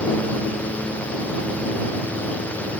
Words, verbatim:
(no speech)